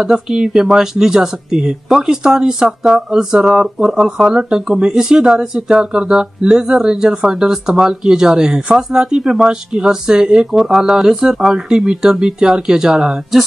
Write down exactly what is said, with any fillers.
हदफ की पैमाइश ली जा सकती है। पाकिस्तानी साख्ता अल ज़रार और अल खालद टैंकों में इसी इदारे से तैयार करदा लेजर रेंजर फाइंडर इस्तेमाल किए जा रहे हैं। फासलाती पैमाइश की गर्ज से एक और आला लेजर अल्टीमीटर भी तैयार किया जा रहा है, जिस